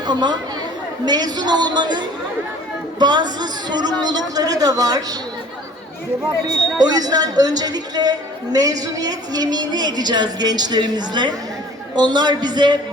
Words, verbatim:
Ama mezun olmanın bazı sorumlulukları da var. O yüzden öncelikle mezuniyet yemini edeceğiz gençlerimizle. Onlar bize